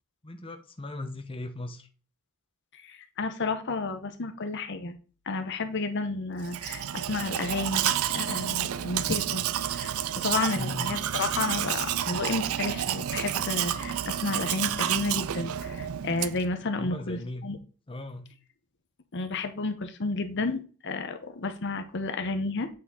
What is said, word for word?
وانت بقى بتسمعي مزيكا ايه في مصر؟ انا بصراحة بسمع كل حاجة. انا بحب جدا اسمع الاغاني، آه، الموسيقى. وطبعا الاغاني بصراحة انا ب- ذوقي مختلف، وبحب اسمع الاغاني القديمة جدا، آه، زي مثلا ام هما زي مين؟ كلثوم. اه. بحب ام كلثوم جدا، آه، وبسمع كل اغانيها.